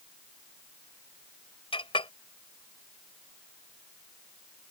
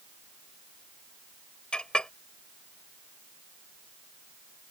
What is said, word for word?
(no speech)